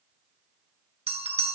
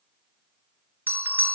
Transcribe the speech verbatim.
(no speech)